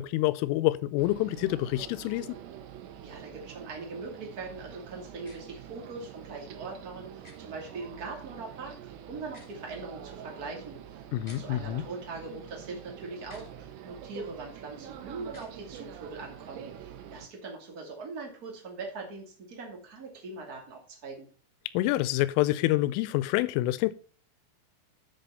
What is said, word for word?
Klima auch so beobachten, ohne komplizierte Berichte zu lesen? Ja, da gibt es schon einige Möglichkeiten. Also du kannst regelmäßig Fotos vom gleichen Ort machen, zum Beispiel im Garten oder Park, um dann auch die Veränderungen zu vergleichen. Und Mhm, so ein mhm. Naturtagebuch, das hilft natürlich auch. Notiere, wann Pflanzen blühen und auch die Zugvögel ankommen. Ja, es gibt dann noch sogar so Online-Tools von Wetterdiensten, die dann lokale Klimadaten auch zeigen. Oh ja, das ist ja quasi Phänologie von Franklin. Das klingt